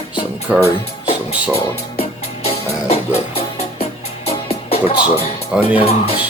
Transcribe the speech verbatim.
some curry, some salt, and uh, put some onions,